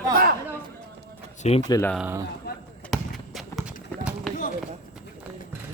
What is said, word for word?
Simple lang.